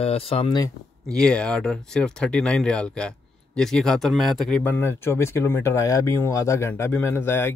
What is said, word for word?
सामने ये है आर्डर, सिर्फ थर्टी नाइन रियाल का है, जिसकी खातर मैं तकरीबन चौबीस किलोमीटर आया भी हूँ, आधा घंटा भी मैंने ज़ाया